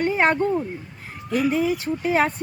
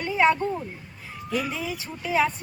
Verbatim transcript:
আগুন কেঁদে ছুটে আসি